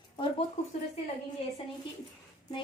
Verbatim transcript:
और बहुत खूबसूरत से लगेंगे, ऐसा नहीं कि